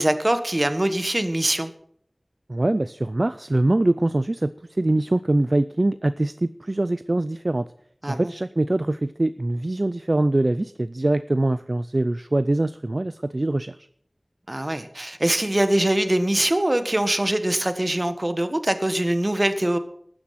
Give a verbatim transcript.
accords qui a modifié une mission? Ouais, bah sur Mars, le manque de consensus a poussé des missions comme Viking à tester plusieurs expériences différentes. Et en Ah fait, bon? chaque méthode reflétait une vision différente de la vie, ce qui a directement influencé le choix des instruments et la stratégie de recherche. Ah ouais. Est-ce qu'il y a déjà eu des missions, heu, qui ont changé de stratégie en cours de route à cause d'une nouvelle théorie?